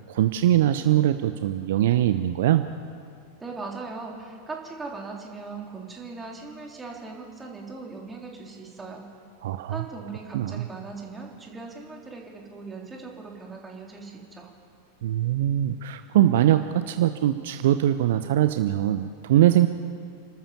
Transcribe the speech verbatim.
곤충이나 식물에도 좀 영향이 있는 거야? 네, 맞아요. 깍지가 많아지면 곤충이나 식물 씨앗의 확산에도 영향을 줄 수 있어요. 한 아하, 동물이 갑자기 그렇구나. 많아지면 주변 생물들에게도 연쇄적으로 변화가 이어질 수 있죠. 음, 그럼 만약 가치가 좀 줄어들거나 사라지면 동네 생